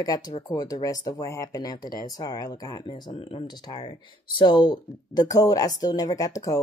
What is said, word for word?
I forgot to record the rest of what happened after that. Sorry, I look a hot mess. I'm, I'm just tired. So the code, I still never got the code.